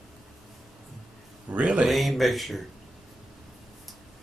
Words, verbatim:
Really? Clean mixture.